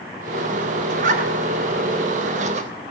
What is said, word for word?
(no speech)